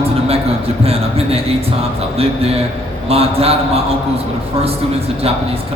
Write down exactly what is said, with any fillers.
To the Mecca of Japan. I've been there eight times. I lived there. My dad and my uncles were the first students of Japanese